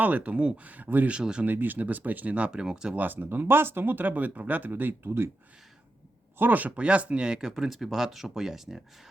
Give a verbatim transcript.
Але тому вирішили, що найбільш небезпечний напрямок – це, власне, Донбас, тому треба відправляти людей туди. Хороше пояснення, яке, в принципі, багато що пояснює.